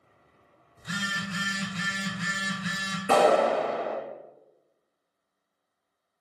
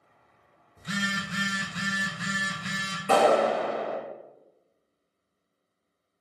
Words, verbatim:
(no speech)